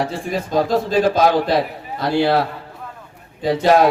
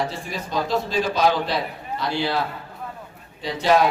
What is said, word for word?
राज्यस्तरीय स्पर्धा सुद्धा इथे पार होत आहेत आणि त्यांच्या